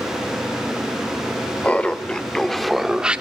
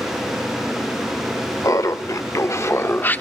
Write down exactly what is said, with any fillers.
I don't need no fire